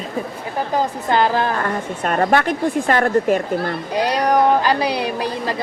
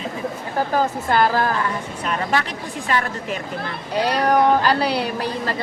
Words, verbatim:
Ito to, si Sara. Ah, si Sara. Bakit po si Sara Duterte, ma'am? Eh, ano eh, may nag